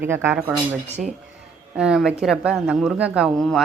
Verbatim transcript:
காரக்குழம்பு வச்சு வைக்கிறப்ப அந்த முருங்கைக்காவும்